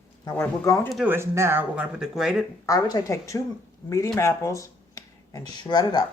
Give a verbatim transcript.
Now what we're going to do is now we're going to put the grated, I would say take two medium apples and shred it up.